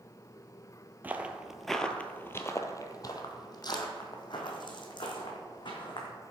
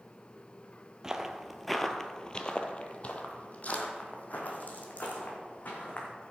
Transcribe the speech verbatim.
(no speech)